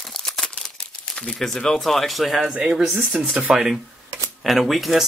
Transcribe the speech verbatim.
Because Yveltal actually has a resistance to fighting, and a weakness